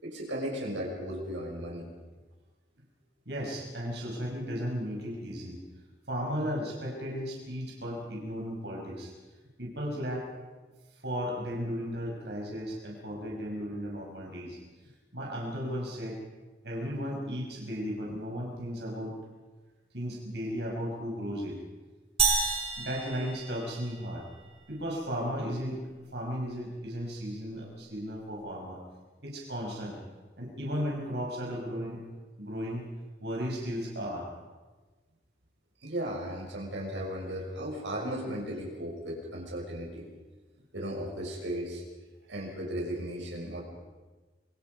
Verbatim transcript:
It's a connection that goes beyond money. Yes, and society doesn't make it easy. Farmers are respected in speech but ignored in politics. People clap for them during the crisis and forget them during the normal days. My uncle once said, "Everyone eats daily, but no one thinks about thinks daily about who grows it." That line stuck me hard because farmer isn't farming isn't isn't season, seasonal for farmer. It's constant, and even when crops are growing, growing, worries still are. Yeah, and sometimes I wonder how farmers mentally cope with uncertainty. You know, office stress, and with resignation, or